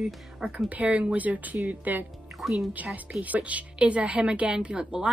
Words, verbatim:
are comparing Wizard to the Queen chess piece, which is a him again being like, well,